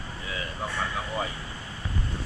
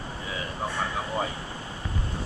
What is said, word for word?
เออลองมันก็บ่อย